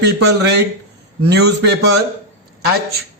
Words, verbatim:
people read newspaper H